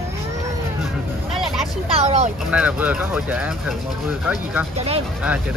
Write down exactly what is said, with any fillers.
Đây là đã xin tàu rồi. Hôm nay là vừa có hội chợ An Thượng mà vừa có gì con? Chợ đêm. À, chợ đêm.